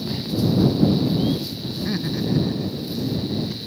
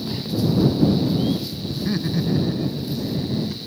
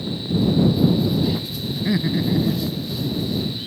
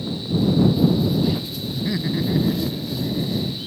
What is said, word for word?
(no speech)